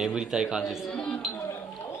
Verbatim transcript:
眠りたい感じです。